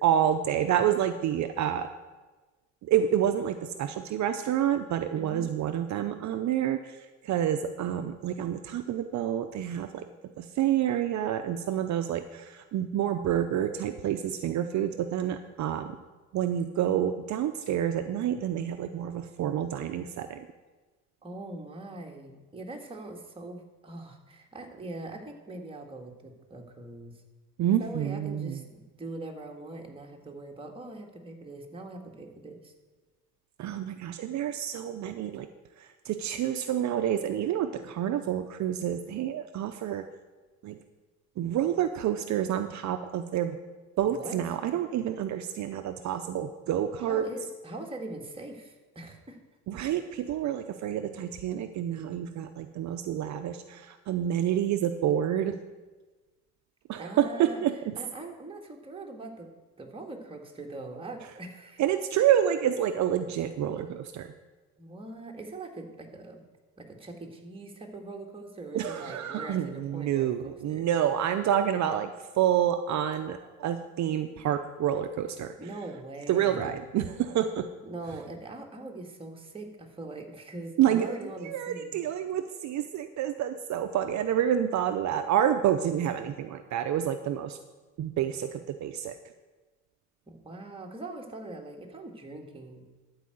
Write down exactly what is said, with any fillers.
all day. That was like the, uh, it, it wasn't like the specialty restaurant, but it was one of them on there. Cause, um, like on the top of the boat, they have like the buffet area and some of those like more burger type places, finger foods. But then, um, when you go downstairs at night, then they have like more of a formal dining setting. Oh my. Yeah, that sounds so. Oh, I, yeah, I think maybe I'll go with the uh, cruise. That way I can Hmm. just do whatever I want and not have to worry about, oh, I have to pay for this. Now I have to pay for this. Oh my gosh. And there are so many like to choose from nowadays. And even with the Carnival cruises, they offer like roller coasters on top of their boats What? now. I don't even understand how that's possible. How is Go-karts, how is that even safe? right? People were like afraid of the Titanic, and now you've got like the most lavish amenities aboard. Uh, I, It's I'm I'm not too thrilled about the, the roller coaster though. I, and it's true, like it's like a legit roller coaster. what? Is it like a like a like a Chuck E. Cheese type of roller coaster, or is it like we're after the point roller No, coaster? no, I'm talking about like full on a theme park roller coaster. No Thrill way. ride. No, and I, I would get so sick, I feel like, because Like, I'm already on the you're already sea. dealing with seasickness. That's so funny. I never even thought of that. Our boat didn't have anything like that. It was like the most basic of the basic. Wow, because I always thought of that, like, if I'm drinking